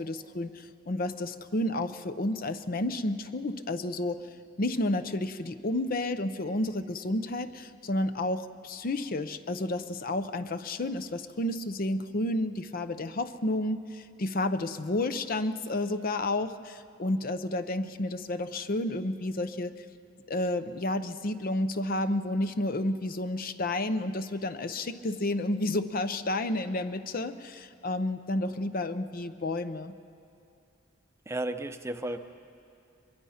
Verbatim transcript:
für das Grün und was das Grün auch für uns als Menschen tut. Also so nicht nur natürlich für die Umwelt und für unsere Gesundheit, sondern auch psychisch. Also dass das auch einfach schön ist, was Grünes zu sehen. Grün, die Farbe der Hoffnung, die Farbe des Wohlstands äh, sogar auch. Und also da denke ich mir, das wäre doch schön, irgendwie solche äh, ja, die Siedlungen zu haben, wo nicht nur irgendwie so ein Stein und das wird dann als schick gesehen, irgendwie so ein paar Steine in der Mitte, ähm, dann doch lieber irgendwie Bäume. Ja, da gebe ich dir voll